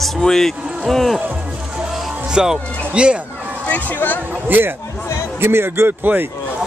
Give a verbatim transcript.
Sweet. Mm. So, yeah. Fix you up? Yeah. Give me a good plate.